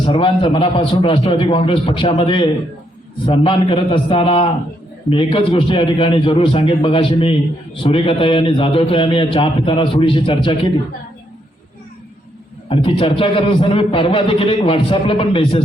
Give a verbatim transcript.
सर्वांचं मनापासून राष्ट्रवादी काँग्रेस पक्षामध्ये सन्मान करत असताना मी एकच गोष्ट या ठिकाणी जरूर सांगेन. बघाशी मी सुरेखाताई आणि जाधवताई आम्ही या चहा पिताना थोडीशी चर्चा केली आणि ती चर्चा करत असताना मी परवा देखील एक व्हॉट्सअपला पण मेसेज